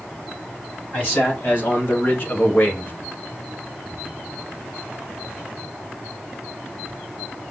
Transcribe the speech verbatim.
I sat as on the ridge of a wave.